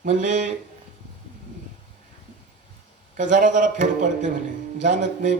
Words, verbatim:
म्हणले का जरा जरा फेर पडते, म्हणे जाणत नाही